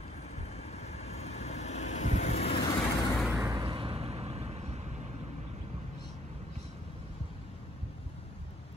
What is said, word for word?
(no speech)